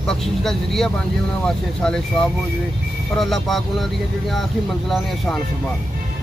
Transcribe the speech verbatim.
बख्शिश का जरिया बन जाए, उन्होंने वास्ते साले सवाब हो जाए और अल्लाह पाक उन्होंने जिहड़ियां आखिरी मंजिलां ने आसान फरमा।